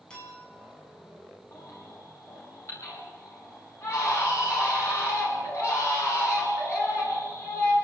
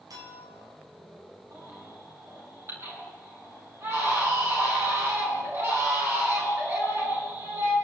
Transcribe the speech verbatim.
(no speech)